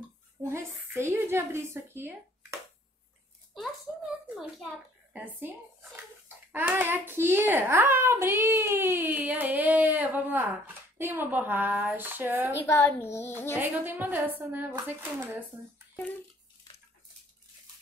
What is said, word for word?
com receio de abrir isso aqui. É assim mesmo, mãe, que abre. É assim? Sim. Ah, é aqui. Ah, abri! Aê, vamos lá. Tem uma borracha. Igual a minha. É igual tem uma dessa, né? Você que tem uma dessa, né?